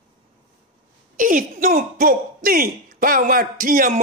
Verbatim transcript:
Itu bukti bahwa dia